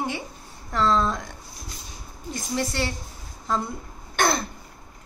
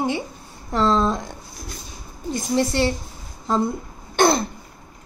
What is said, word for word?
जिसमें से हम